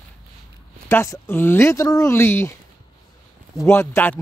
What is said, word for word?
That's literally what that